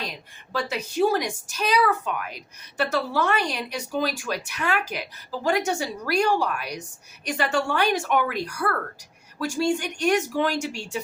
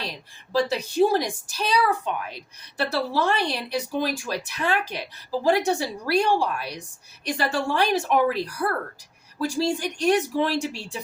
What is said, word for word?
lion, but the human is terrified that the lion is going to attack it. But what it doesn't realize is that the lion is already hurt, which means it is going to be defeated.